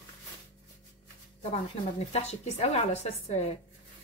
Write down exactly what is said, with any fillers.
طبعا احنا ما بنفتحش الكيس قوي على اساس